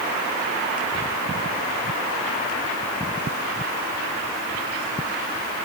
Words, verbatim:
(no speech)